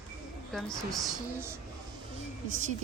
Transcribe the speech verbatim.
comme ceci. Ici,